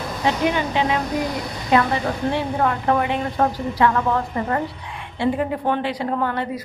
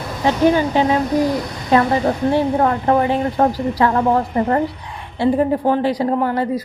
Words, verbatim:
Thirteen and ten MP camera వస్తుంది. ఇందులో ultra wide angle shots చాలా బాగా వస్తుంది ఫ్రెండ్స్. ఎందుకంటే ఫోన్ రీసెంట్గా మా అన్నయ్య తీసుకున్నాడు.